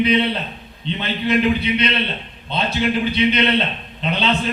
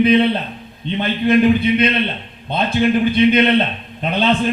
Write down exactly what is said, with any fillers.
ഇന്ത്യയിലല്ല, ഈ മൈക്ക് കണ്ടുപിടിച്ച ഇന്ത്യയിലല്ല, വാച്ച് കണ്ടുപിടിച്ച ഇന്ത്യയിലല്ല, കടലാസ്